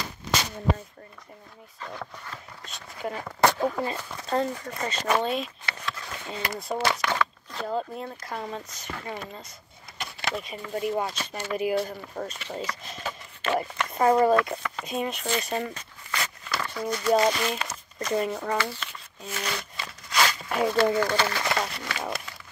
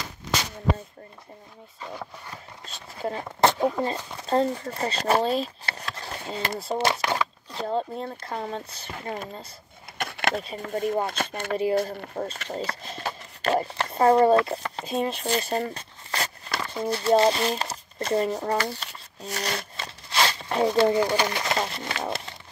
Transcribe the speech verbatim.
I don't know for anything on this, so just gonna open it unprofessionally. And so let's yell at me in the comments for doing this. Like anybody watched my videos in the first place. But if I were like a famous person, someone would yell at me for doing it wrong, and I would go over what I'm talking about.